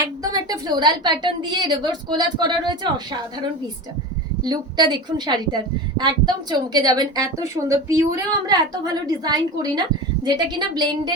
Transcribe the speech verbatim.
একদম একটা floral pattern দিয়ে রিভার্স কোলাজ করা রয়েছে, অসাধারণ পিসটা। লুকটা দেখুন শাড়িটার, একদম চমকে যাবেন, এত সুন্দর। পিওরেও আমরা এত ভালো ডিজাইন করি না, যেটা কিনা ব্লেন্ডেড